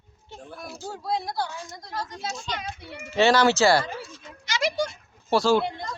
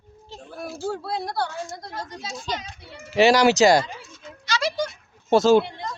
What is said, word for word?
এ নামিছে প্রচুর